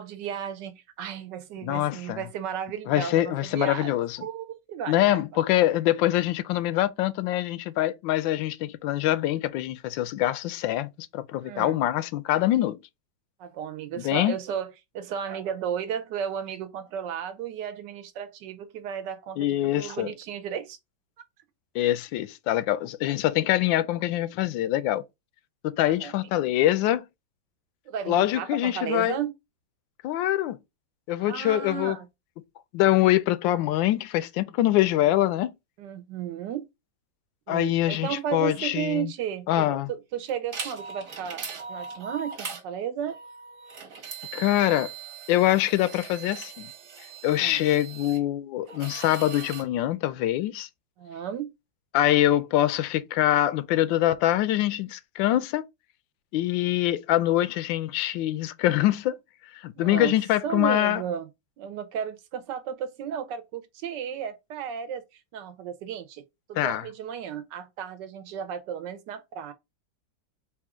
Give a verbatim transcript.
de viagem. Ai, vai ser, vai ser, vai ser maravilhoso. Vai ser, vai ser maravilhoso. Vai, né? Vai. Porque depois a gente economizar tanto, né? A gente vai, mas a gente tem que planejar bem, que é pra gente fazer os gastos certos para aproveitar hum. ao máximo cada minuto. Tá bom, amigo. Eu sou, eu sou, eu sou uma amiga doida, tu é o amigo controlado e administrativo que vai dar conta de tudo bonitinho direito. Isso, isso, tá legal. A gente só tem que alinhar como que a gente vai fazer, legal. Tu tá aí de Fortaleza. Tu vai Lógico que a gente Fortaleza? vai. Claro. Eu vou, ah. te, eu vou dar um oi pra tua mãe, que faz tempo que eu não vejo ela, né? Uhum. Aí a então, gente faz pode. O seguinte, ah. tu, tu chega quando? Tu vai ficar na semana aqui em Fortaleza? Cara, eu acho que dá pra fazer assim. Eu hum. chego no sábado de manhã, talvez. Hum. Aí eu posso ficar. No período da tarde a gente descansa. E à noite a gente descansa. Domingo Nossa, a gente vai pra uma. Amigo. Eu não quero descansar tanto assim, não. Eu quero curtir, é férias. Não, vamos fazer o seguinte: tu tá. dorme de manhã. À tarde a gente já vai pelo menos na praia.